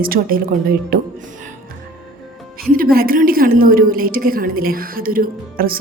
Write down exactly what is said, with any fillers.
Waste കൊട്ടയിൽ കൊണ്ടുപോയിട്ടു. എന്നിട്ട് ബാക്ക്ഗ്രൗണ്ടിൽ കാണുന്ന ഒരു ലൈറ്റൊക്കെ കാണുന്നില്ലേ, അതൊരു